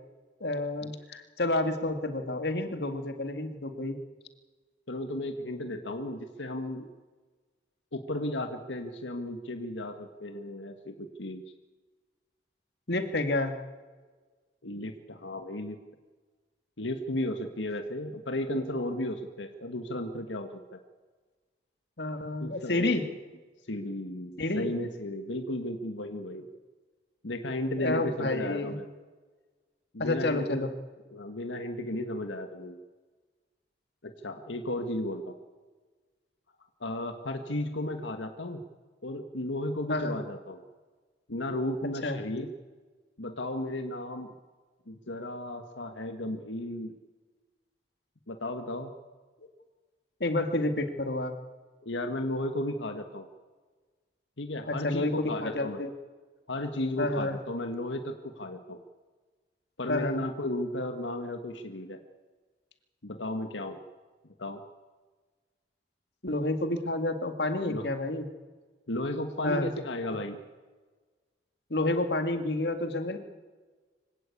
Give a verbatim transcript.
अ, चलो आप इसका उत्तर बताओ, या हिंट दो मुझे, पहले हिंट दो कोई। चलो मैं तुम्हें एक हिंट देता हूँ जिससे हम ऊपर भी जा सकते हैं, जिससे हम नीचे भी जा सकते हैं, ऐसी कुछ चीज। लिफ्ट है क्या? लिफ्ट, हाँ भाई लिफ्ट। लिफ्ट भी हो सकती है वैसे, पर एक आंसर और भी हो सकता है इसका। दूसरा आंसर क्या हो सकता है? अ, दूसरा सीढ़ी। आंसर सीढ़ी। सीढ़ी। सही में सीढ़ी, बिल्कुल बिल्कुल, वही वही वही। देखा, हिंट अ, देने पे समझ आया भाई। तुम्हें। अच्छा बिना चलो हिंट चलो। हाँ, बिना हिंट के नहीं समझ आया तुम्हें। अच्छा, एक और चीज बोलता हूँ। अ, हर चीज को मैं खा जाता हूँ और लोहे को भी हाँ चबा हाँ। जाता हूँ। ना रूप ना अच्छा। शरीर, बताओ मेरे नाम, जरा सा है गंभीर। बताओ बताओ। एक बार फिर रिपीट करो आप। यार मैं लोहे को भी खा जाता हूँ, ठीक है, हर अच्छा, चीज लोहे को को भी खा खा जाता हूँ मैं। जाते हो। हर चीज को हाँ खा हाँ। जाता हूँ मैं, लोहे तक को खा जाता हूँ। पर हाँ मेरा हाँ। ना कोई रूप है और ना मेरा कोई शरीर है। बताओ मैं क्या हूँ? बताओ। लोहे को भी खा जाता हूँ, पानी है लो, क्या भाई? लोहे को पानी हाँ। कैसे खाएगा भाई? लोहे को पानी भीगेगा तो जमेगा।